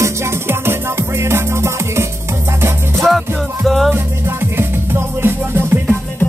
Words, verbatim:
Champion, we're not afraid of nobody. Champion, sir.